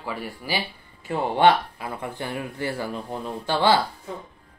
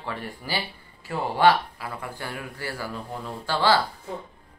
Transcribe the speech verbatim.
これですね。今日はあのかずちゃんルールトゥゲザーの方の歌は